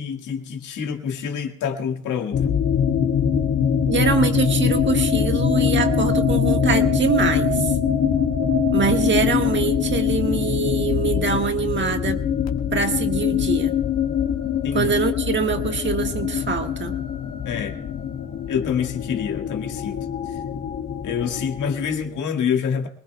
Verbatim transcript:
que, que tira o cochilo e tá pronto para outra? Geralmente eu tiro o cochilo e acordo com vontade demais. Mas geralmente ele me, me dá uma animada para seguir o dia. Sim. Quando eu não tiro o meu cochilo, eu sinto falta. É, eu também sentiria, eu também sinto. Eu sinto, mas de vez em quando, e eu já reparei